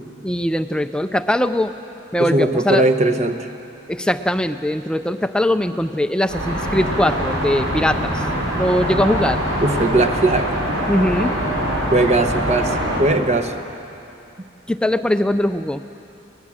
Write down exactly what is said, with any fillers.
Y dentro de todo el catálogo me es volvió a pasar... Es interesante. Exactamente, dentro de todo el catálogo me encontré el Assassin's Creed cuatro de piratas. Lo llegó a jugar. Uf, el Black Flag. Uh-huh. Juegazo, paz, juegazo. ¿Qué tal le pareció cuando lo jugó?